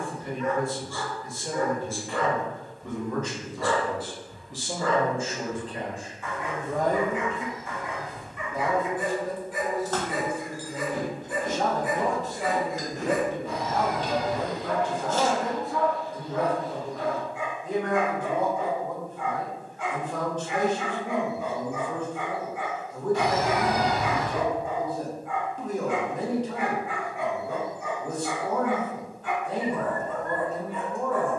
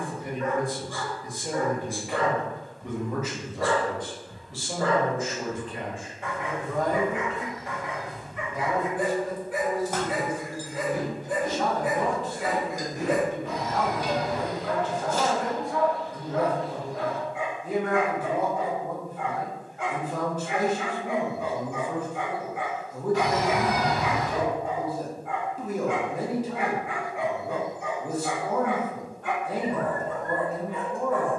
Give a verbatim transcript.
powerful petty princess, it said that his account with a merchant of this place was some dollars short of cash. Right? Now the best of course shot at once, the Americans walked up one flight and found spacious rooms on the first floor, of which we opened many times with scornful, angry, or imploring.